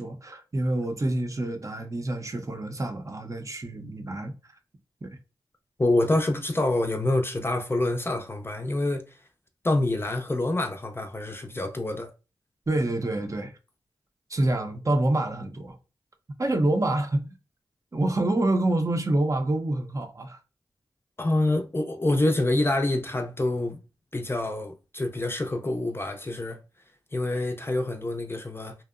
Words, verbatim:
因为我最近是打算第一站去佛罗伦萨嘛，然后再去米兰。对。我我倒是不知道有没有直达佛罗伦萨的航班，因为到米兰和罗马的航班好像是比较多的。对对对对，是这样，到罗马的很多，而且罗马，我很多朋友跟我说去罗马购物很好啊。嗯，我我我觉得整个意大利它都比较就是比较适合购物吧。其实，因为它有很多那个什么